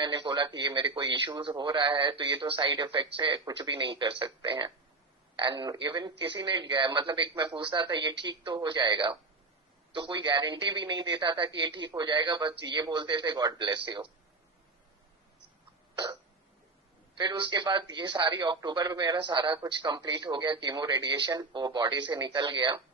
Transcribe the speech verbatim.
मैंने बोला कि ये मेरे कोई इश्यूज हो रहा है तो ये तो साइड इफेक्ट्स है, कुछ भी नहीं कर सकते हैं। एंड इवन किसी ने मतलब एक मैं पूछता था ये ठीक तो हो जाएगा, तो कोई गारंटी भी नहीं देता था कि ये ठीक हो जाएगा, बस ये बोलते थे गॉड ब्लेस यू। फिर उसके बाद ये सारी अक्टूबर में मेरा सारा कुछ कंप्लीट हो गया, कीमो रेडिएशन वो बॉडी से निकल गया।